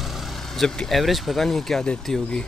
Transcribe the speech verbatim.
जबकि एवरेज पता नहीं क्या देती होगी।